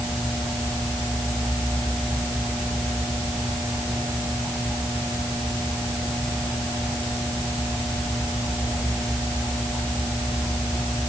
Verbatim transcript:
(no speech)